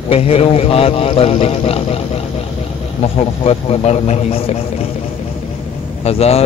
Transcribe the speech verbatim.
पैरों हाथ पर लिखना, मोहब्बत मर नहीं सकती। हजार